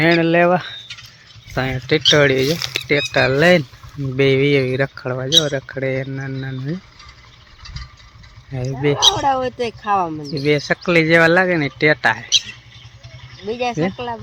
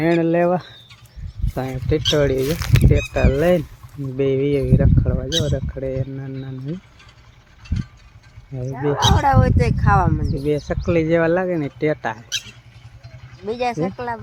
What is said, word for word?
હેણ લેવા ત્યાં ટીટોળી જો ટેટા લઈને બે એવી રખડવા જો રખડે નાના બે ખાવા બે સકલી જેવા લાગે ને ટેટા બીજા સકલા